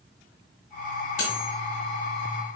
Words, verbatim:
(no speech)